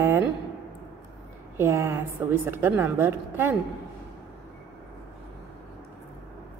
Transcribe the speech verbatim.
ten. Yeah, so we circle number ten.